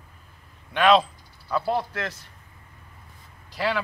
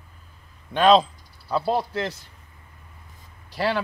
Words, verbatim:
Now, I bought this can of